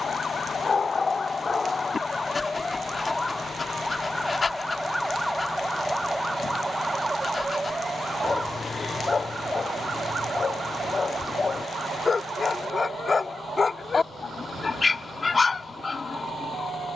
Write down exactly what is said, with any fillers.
(no speech)